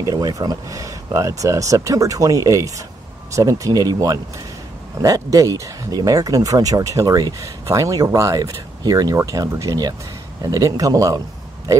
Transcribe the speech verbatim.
get away from it. But uh, September twenty-eighth, seventeen eighty-one. On that date, the American and French artillery finally arrived here in Yorktown, Virginia. And they didn't come alone. They